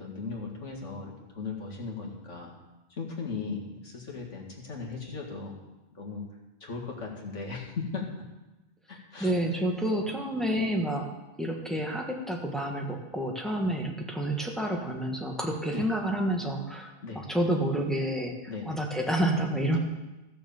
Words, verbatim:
능력을 통해서 이렇게 돈을 버시는 거니까 충분히 스스로에 대한 칭찬을 해 주셔도 너무 좋을 것 같은데. 네. 저도 처음에 막 이렇게 하겠다고 마음을 먹고 처음에 이렇게 돈을 추가로 벌면서 그렇게 네. 생각을 하면서 막 네. 저도 모르게 '아 네. 나 대단하다.' 막 이런